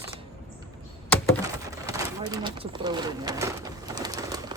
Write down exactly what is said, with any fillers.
hard enough to throw it in there.